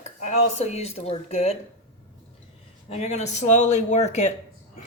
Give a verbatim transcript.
I also use the word good. And you're going to slowly work it